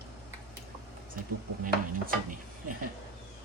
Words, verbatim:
ใส่ตุ๊กปุ๊กหน่อยๆนึงสุดนี่